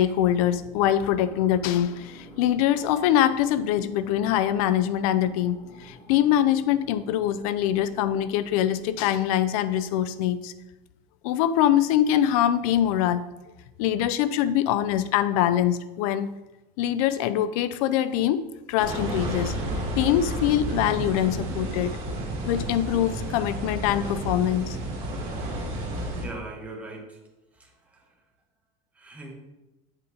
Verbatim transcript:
stakeholders while protecting the team. Leaders often act as a bridge between higher management and the team. Team management improves when leaders communicate realistic timelines and resource needs. Overpromising can harm team morale. Leadership should be honest and balanced. When leaders advocate for their team, trust increases. Teams feel valued and supported, which improves commitment and performance. Yeah, you're right.